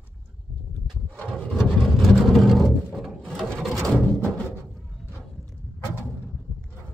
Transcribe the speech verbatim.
(no speech)